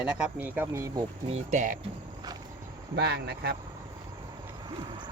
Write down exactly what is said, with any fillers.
นะครับมีก็มีบุบมีแตกบ้างนะครับ